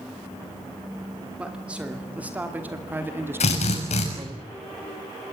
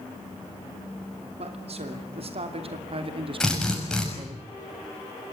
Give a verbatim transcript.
But, sir, the stoppage of private industry is acceptable.